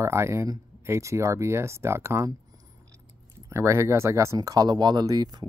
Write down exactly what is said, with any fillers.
R I N H E R B S dot com. And right here, guys, I got some Kala Wala leaf